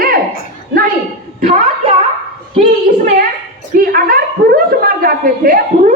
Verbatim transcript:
नहीं था क्या कि इसमें कि अगर पुरुष मर जाते थे,